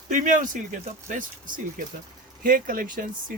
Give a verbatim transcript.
Premium silk येतं, fresh silk येतं. हे कलेक्शन